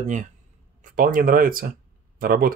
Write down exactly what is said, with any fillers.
Вполне нравится. Работа.